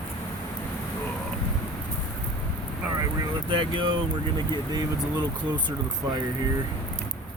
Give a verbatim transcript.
Alright, we're going to let that go, and we're going to get David's a little closer to the fire here.